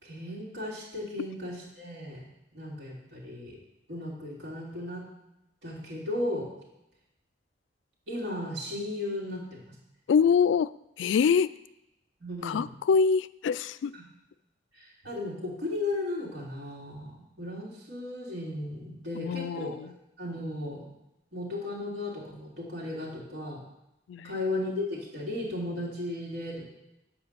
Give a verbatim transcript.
喧嘩して喧嘩して、なんかやっぱりうまくいかなくなったけど、今は親友になってます。おお、ええ、かっうん。こいい。あ、でもお国柄なのかな。フランス人あで結構、あ、あの、元カノがとか元彼がとか、会話に出てきたり、友達で